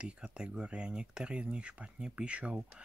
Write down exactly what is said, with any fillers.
té kategorie. Některý z nich špatně píšou,